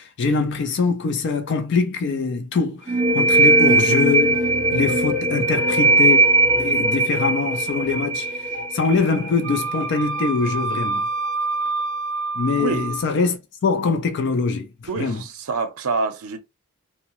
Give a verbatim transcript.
J'ai l'impression que ça complique euh, tout entre les hors-jeux, les fautes interprétées différemment selon les matchs. Ça enlève un peu de spontanéité au jeu, vraiment. Mais Oui, ça reste fort comme technologie, oui, vraiment. ça, ça, j'ai